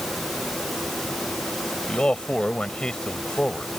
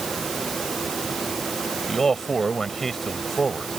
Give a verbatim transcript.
The all four went hastily forward.